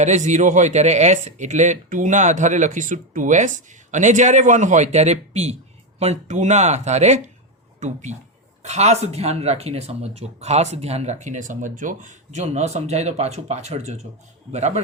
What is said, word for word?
જ્યારે ઝીરો હોય ત્યારે એસ એટલે ટુના આધારે લખીશું ટુ એસ અને જ્યારે વન હોય ત્યારે પી પણ ટુના આધારે ટુ પી. ખાસ ધ્યાન રાખીને સમજજો, ખાસ ધ્યાન રાખીને સમજજો. જો ન સમજાય તો પાછું પાછળ જજો, બરાબર.